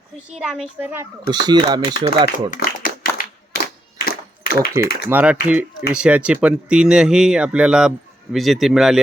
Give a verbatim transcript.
खुशी रामेश्वर राठोड. खुशी Rameshwar Rathod. Okay, Marathi विषयाचे पण तीनही आपल्याला विजेते मिळाले.